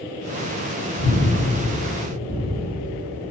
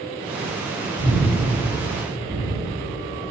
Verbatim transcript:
(no speech)